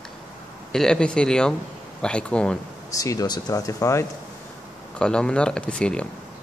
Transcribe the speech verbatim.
الابيثيليوم راح يكون pseudo stratified columnar epithelium.